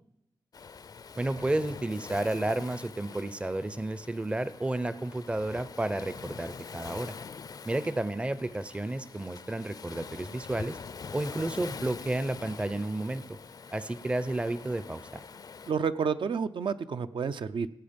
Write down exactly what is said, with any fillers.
Bueno, puedes utilizar alarmas o temporizadores en el celular o en la computadora para recordarte cada hora. Mira que también hay aplicaciones que muestran recordatorios visuales o incluso bloquean la pantalla en un momento. Así creas el hábito de pausar. Los recordatorios automáticos me pueden servir,